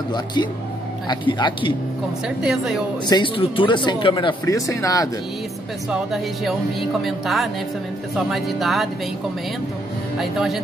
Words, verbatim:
Aqui, aqui, aqui. aqui. Com certeza. Eu sem estrutura, muito... sem câmera fria, sem nada. Isso, o pessoal da região vem comentar, né? Principalmente o pessoal mais de idade vem e comentam. Aí, então a gente